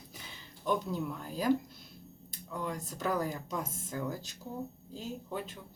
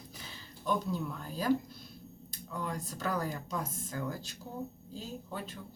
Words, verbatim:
обнімає. Ось, забрала я посилочку і хочу